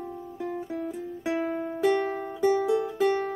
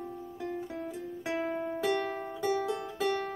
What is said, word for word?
(no speech)